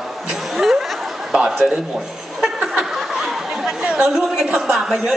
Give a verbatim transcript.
บาปจะได้หมดเราร่วมกันทำบาปมาเยอะ